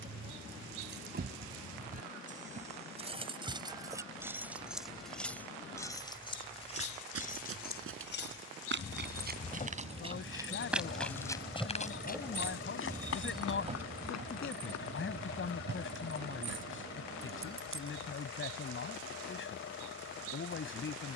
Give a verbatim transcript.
Always leave them